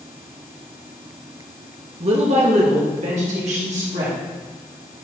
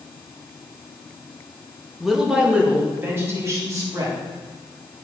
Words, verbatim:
Little by little the vegetation spread.